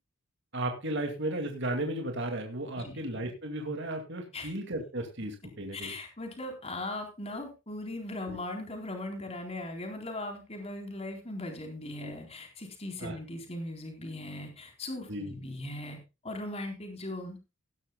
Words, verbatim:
आपके लाइफ में ना जिस गाने में जो बता रहा है, वो जी। आपके लाइफ में भी हो रहा है, आप जो है फ़ील करते हैं उस चीज़ को कहीं न कहीं। मतलब आप ना पूरी जी, ब्रह्मांड का भ्रमण कराने आ गए। मतलब आपके बस लाइफ में भजन भी है, सिक्सटीज़ हाँ, सेवेंटीज़ के म्यूज़िक भी हैं, सूफ़ी जी, भी है और रोमांटिक जो